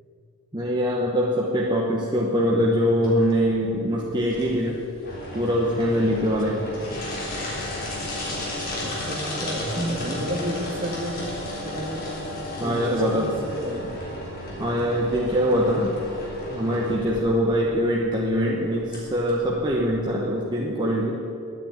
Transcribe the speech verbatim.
नहीं यार, मतलब सबके टॉपिक्स के ऊपर मतलब जो हमने मस्ती एक ही थी ना, पूरा उसके अंदर लिखने वाला है। अच्छा मतलब ये सर ने पता नहीं हाँ यार, क्वेश्चंस बता। कैसे कैसे लिए। हाँ यार, एक दिन क्या हुआ था, हमारे टीचर्स लोगों का एक इवेंट था, इवेंट मीन्स सबका इवेंट था उस दिन कॉलेज में।